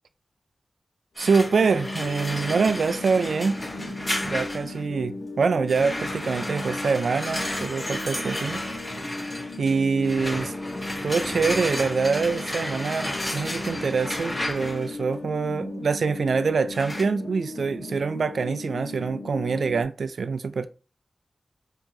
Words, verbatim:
Súper, eh, no, la verdad está bien. Ya casi, bueno, ya prácticamente fue esta semana, solo falta este fin. Y estuvo chévere, la verdad, esta semana, no sé si te enteraste, pero estuvo como las semifinales de la Champions. Uy, estu- estuvieron bacanísimas, estuvieron como muy elegantes, estuvieron súper.